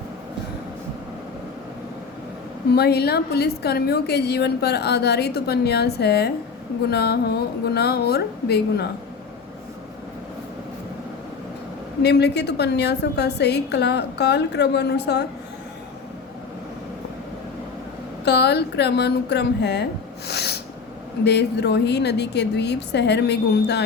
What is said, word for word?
महिला पुलिसकर्मियों के जीवन पर आधारित उपन्यास है गुनाहों गुनाह और बेगुनाह। निम्नलिखित उपन्यासों का सही काल क्रमानुसार काल क्रमानुक्रम है। देशद्रोही, नदी के द्वीप, शहर में घूमता